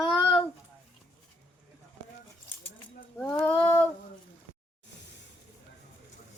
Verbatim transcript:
Oh. Oh.